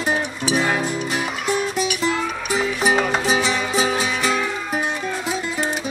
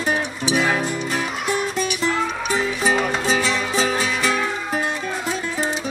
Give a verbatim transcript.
(no speech)